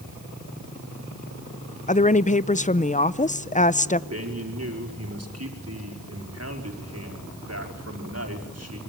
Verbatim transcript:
Are there any papers from the office? Asked Step. Damien knew he must keep the impounded cane back from the knife she